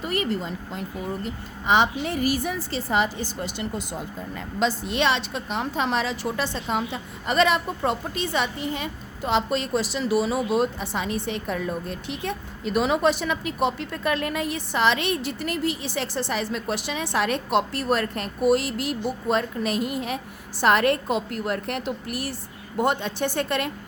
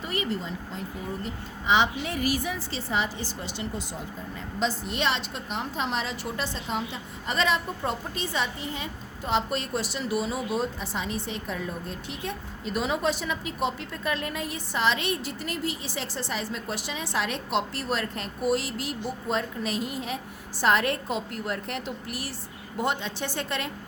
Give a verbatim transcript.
तो ये भी वन पॉइंट फोर होगी। आपने रीजंस के साथ इस क्वेश्चन को सॉल्व करना है। बस ये आज का काम था, हमारा छोटा सा काम था। अगर आपको प्रॉपर्टीज़ आती हैं तो आपको ये क्वेश्चन दोनों बहुत आसानी से कर लोगे, ठीक है। ये दोनों क्वेश्चन अपनी कॉपी पे कर लेना। ये सारे जितने भी इस एक्सरसाइज में क्वेश्चन हैं सारे कॉपी वर्क हैं, कोई भी बुक वर्क नहीं है, सारे कॉपी वर्क हैं। तो प्लीज़ बहुत अच्छे से करें।